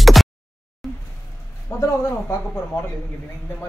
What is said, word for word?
முதல்ல வந்து நம்ம பார்க்க போற மாடல் எதுன்னு கேட்டீங்கன்னா இந்த மாதிரி